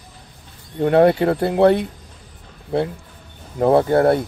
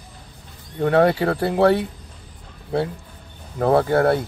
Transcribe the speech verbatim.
Y una vez que lo tengo ahí, ven, no va a quedar ahí.